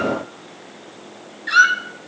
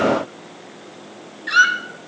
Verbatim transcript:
(no speech)